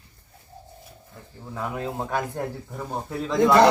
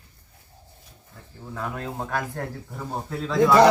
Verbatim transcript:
એવું નાનો એવું મકાન છે હજી ઘરમાં પેલી બાજુ